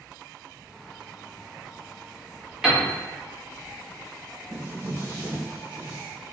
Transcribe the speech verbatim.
(no speech)